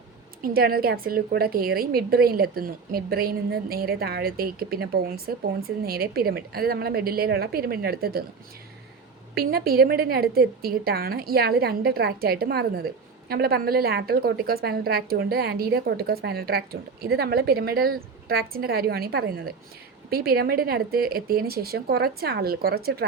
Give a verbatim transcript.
Internal ക്യാപ്സുലിൽ കൂടെ കയറി mid ബ്രെയിനിലെത്തുന്നു. Mid ബ്രെയിനിൽ നിന്ന് നേരെ താഴത്തേക്ക് പിന്നെ പോൺസ്, പോൺസിൽ നിന്ന് നേരെ പിരമിഡ്, അത് നമ്മളെ മെഡുലയിലുള്ള പിരമിഡിൻ്റെ അടുത്ത് എത്തുന്നു. പിന്നെ പിരമിഡിനടുത്ത് എത്തിയിട്ടാണ് ഇയാൾ രണ്ട് ട്രാക്റ്റായിട്ട് മാറുന്നത്. നമ്മൾ പറഞ്ഞല്ലോ ലാറ്ററൽ കോർട്ടിക്കോ സ്പൈനൽ ട്രാക്റ്റും ഉണ്ട്, ആൻറ്റീരിയർ കോർട്ടിക്കോ സ്പൈനൽ ട്രാക്റ്റും ഉണ്ട്. ഇത് നമ്മൾ പിരമിഡൽ ട്രാക്റ്റിൻ്റെ കാര്യമാണ് ഈ പറയുന്നത്. അപ്പോൾ ഈ പിരമിഡിനടുത്ത് എത്തിയതിന് ശേഷം കുറച്ച് ആളുകൾ കുറച്ച്